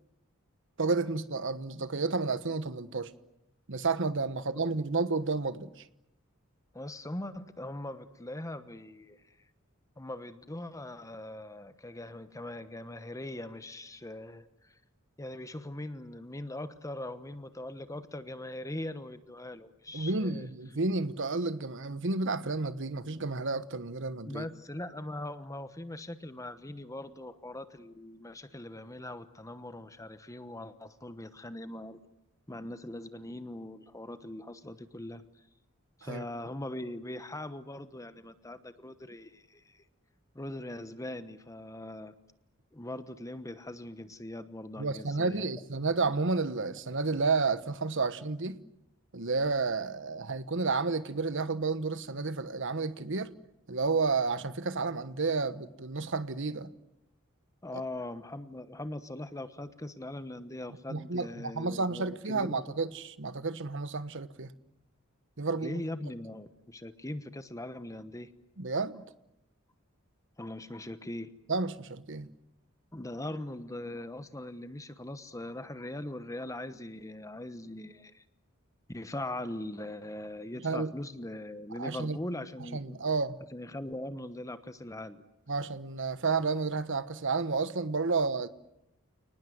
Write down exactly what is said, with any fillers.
فقدت مصد- مصداقيتها من ألفين وتمنتاشر، من ساعة ما ما خدوها من رونالدو واداها لمودريتش. بس هما هما بتلاقيها بي هما بيدوها آه، كجه- كما جماهيرية، مش آه، يعني بيشوفوا مين مين أكتر أو مين متألق أكتر جماهيريا ويدوها له، مش آه، فيني فيني متألق جماهير، فيني بيلعب في ريال مدريد، مفيش جماهيرية أكتر من ريال مدريد. بس لا، ما هو ما هو في مشاكل مع فيني برضه، وحوارات المشاكل اللي بيعملها والتنمر ومش عارف ايه، وعلى طول بيتخانق مع مع الناس الاسبانيين والحوارات اللي حاصله دي كلها. أيوة. فهم بي- بيحابوا برضه، يعني ما انت عندك رودري رودري اسباني، ف برضه تلاقيهم بيتحازوا الجنسيات برضه هو عن السنة دي جنسيات. السنة دي عموما ال- السنة دي اللي هي ألفين وخمسة وعشرين دي، اللي هي هيكون العامل الكبير اللي هياخد بالون دور السنة دي، في العامل الكبير اللي هو عشان في كأس عالم أندية بالنسخة الجديدة. اه، محمد محمد صلاح لو خد كأس العالم للأندية وخد محمد محمد صلاح آه، مشارك فيها؟ ما كبير. أعتقدش ما أعتقدش محمد صلاح مشارك فيها. ليفربول ليه يا ابني؟ ما هو مشاركين في كأس العالم للأندية، بجد؟ ولا مش مشاركين؟ لا مش مشاركين. ده ارنولد آه، اصلا اللي مشي خلاص، آه، راح الريال، والريال عايز ي- عايز ي- يفعل آه، يدفع عشان فلوس ل- عشان لليفربول عشان عشان اه عشان يخلي ارنولد يلعب كاس العالم. عشان فعلا ريال مدريد هتلعب كأس العالم، وأصلا بره